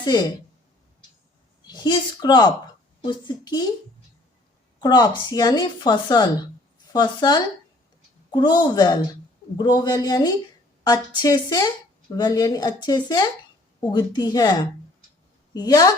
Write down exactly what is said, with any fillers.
से his crop, उसकी crops यानी फसल, फसल ग्रो वेल, ग्रो वेल यानी अच्छे से, वेल यानी अच्छे से उगती है। यह